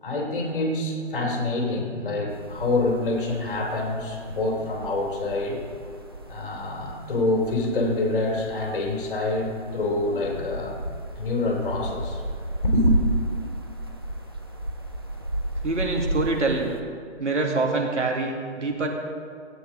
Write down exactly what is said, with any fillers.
I think it's fascinating, like how reflection happens both from outside uh, through physical mirrors and inside through like a neural process. Even in storytelling, mirrors often carry deeper